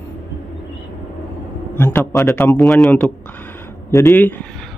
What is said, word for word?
Mantap, ada tampungannya untuk. Jadi